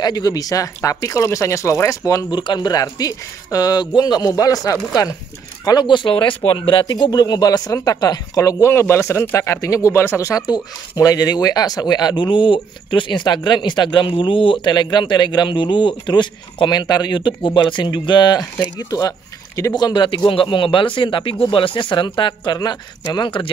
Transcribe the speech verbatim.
juga bisa. Tapi kalau misalnya slow respon bukan berarti uh, gue nggak mau balas, ah, bukan. Kalau gue slow respon berarti gue belum ngebalas serentak, Kak. Kalau gue ngebalas serentak artinya gue balas satu-satu, mulai dari W A W A dulu, terus Instagram Instagram dulu, Telegram Telegram dulu, terus komentar YouTube gue balesin juga kayak gitu, ah. Jadi bukan berarti gue nggak mau ngebalesin, tapi gue balasnya serentak karena memang kerja